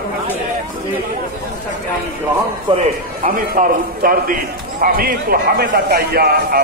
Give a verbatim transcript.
গ্রহণ করে আমি তার উত্তর দিই স্বামী তো হামেদা কাইয়া